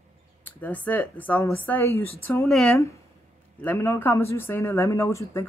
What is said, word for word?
That's it. That's all I'm going to say. You should tune in. Let me know in the comments you've seen it. Let me know what you think.